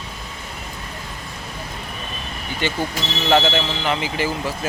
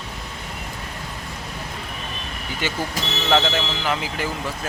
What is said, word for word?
इथे खूप ऊन लागत आहे म्हणून आम्ही इकडे येऊन बसले.